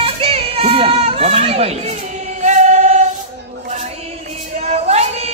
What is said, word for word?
Kudia, wamenipai.